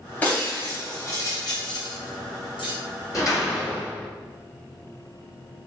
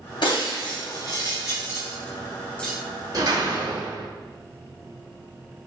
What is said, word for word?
(no speech)